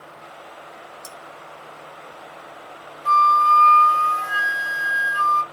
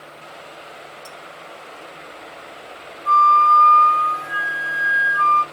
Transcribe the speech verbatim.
(no speech)